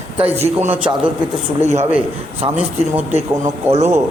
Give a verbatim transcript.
তাই যে কোনো চাদর পেতে শুলেই হবে। স্বামী স্ত্রীর মধ্যে কোনো কলহ